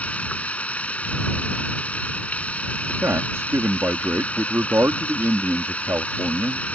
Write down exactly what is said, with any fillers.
Facts given by Drake with regard to the Indians of California